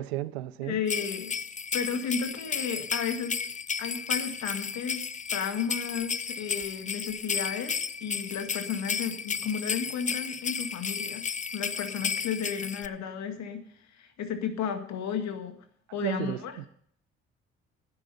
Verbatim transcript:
Siento, sí. Eh, pero siento que a veces hay faltantes, traumas, eh, necesidades y las personas se- como no lo encuentran en su familia, las personas que les deberían haber dado ese, ese tipo de apoyo o de No, sí, sí, amor, sí.